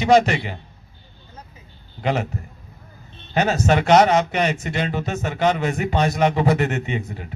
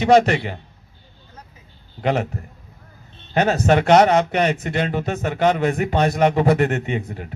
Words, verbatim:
अच्छी बात है क्या? गलत है, है ना। सरकार आपके यहाँ एक्सीडेंट होता है, सरकार वैसे ही पांच लाख रुपए दे देती है एक्सीडेंट